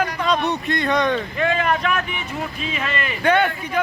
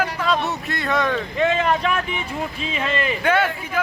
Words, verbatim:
जनता भूखी है, ये आजादी झूठी है, देश की